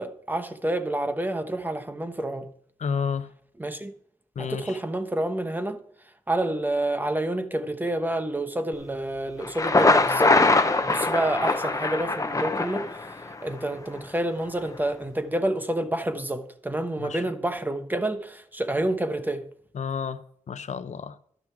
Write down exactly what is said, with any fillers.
عشر دقايق بالعربية هتروح على حمام فرعون. اه. ماشي. هتدخل ماشي. حمام فرعون من هنا على ال... على عيون الكبريتية بقى اللي قصاد ال... اللي قصاد الجبل بالظبط. بص بقى أحسن حاجة بقى في الموضوع كله، انت انت متخيل المنظر، انت انت الجبل قصاد البحر بالظبط، تمام، ما وما بين شاء البحر والجبل ش- عيون كبريتية. اه، ما شاء الله.